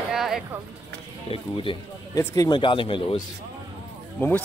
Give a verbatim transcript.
Ja, er kommt. Der Gute. Jetzt kriegen wir gar nicht mehr los. Man muss